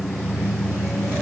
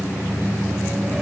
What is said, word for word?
(no speech)